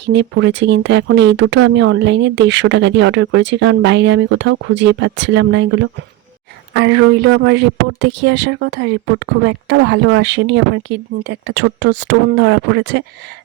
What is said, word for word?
কিনে পড়েছি, কিন্তু এখন এই দুটো আমি অনলাইনে দেড়শো টাকা দিয়ে অর্ডার করেছি, কারণ বাইরে আমি কোথাও খুঁজিয়ে পাচ্ছিলাম না এগুলো। আর রইল আমার রিপোর্ট দেখিয়ে আসার কথা। রিপোর্ট খুব একটা ভালো আসেনি, আমার কিডনিতে একটা ছোট্ট স্টোন ধরা পড়েছে,